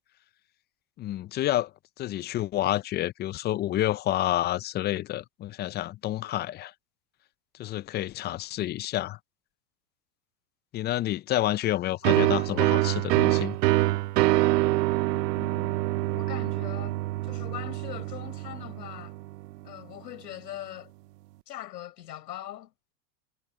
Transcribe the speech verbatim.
嗯，就要自己去挖掘，比如说五月花啊之类的。我想想，东海啊，就是可以尝试一下。你呢？你在湾区有没有发掘到什么好吃的东西？我感觉就是湾区的中餐的话，呃，我会觉得价格比较高，